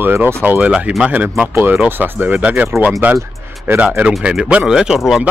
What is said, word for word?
poderosa o de las imágenes más poderosas. De verdad que Roald Dahl era, era un genio. Bueno, de hecho Roald Dahl